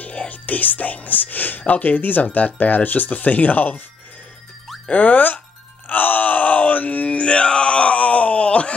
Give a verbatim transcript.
hate these things. Okay, these aren't that bad, it's just the thing of... Uh, oh no!